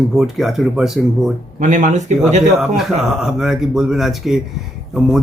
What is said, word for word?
vote কি আঠেরো percent vote, মানে মানুষকে বোঝাতে আপনারা কি বলবেন আজকে